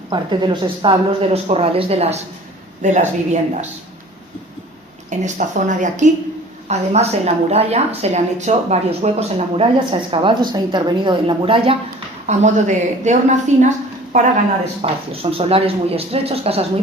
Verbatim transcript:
parte de los establos, de los corrales de las, de las viviendas. En esta zona de aquí, además en la muralla, se le han hecho varios huecos en la muralla, se ha excavado, se ha intervenido en la muralla a modo de, de hornacinas para ganar espacio. Son solares muy estrechos, casas muy